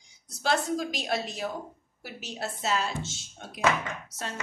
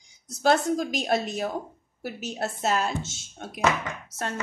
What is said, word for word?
This person could be a Leo, could be a Sag, okay, Sun,